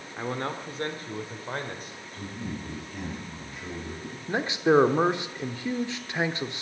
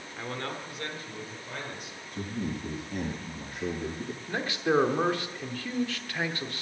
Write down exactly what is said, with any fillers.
I will now present you with a finest. Next, they're immersed in huge tanks of